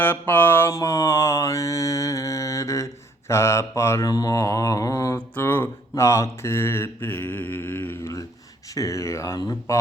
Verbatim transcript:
পামায়ের খ্যাপার মতো নাকে পিল সে আন